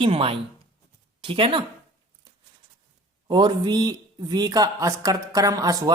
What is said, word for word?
की माई, ठीक है ना। और वी वी का कर्म अस हुआ